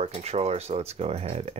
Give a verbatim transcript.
our controller, so let's go ahead